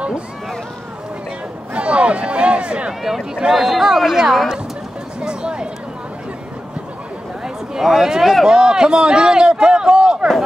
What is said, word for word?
Don't you oh, yeah. Oh, that's a good ball. Come on, get in there, Purple.